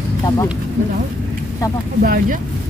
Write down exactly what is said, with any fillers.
Siapa? Siapa? Ada aja.